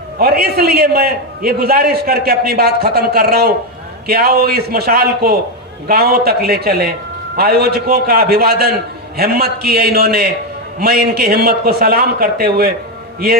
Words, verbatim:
और इसलिए मैं ये गुजारिश करके अपनी बात खत्म कर रहा हूं कि आओ इस मशाल को गांवों तक ले चलें। आयोजकों का अभिवादन, हिम्मत की है इन्होंने, मैं इनकी हिम्मत को सलाम करते हुए ये